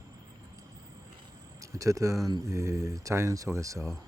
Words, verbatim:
어쨌든 이 자연 속에서